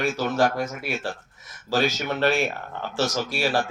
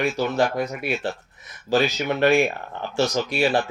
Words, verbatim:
तोंड दाखवण्यासाठी येतात. बरेचशी मंडळी आपलं स्वकीय नाते